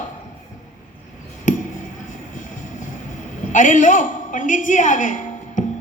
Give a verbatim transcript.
अरे लो पंडित जी आ गए।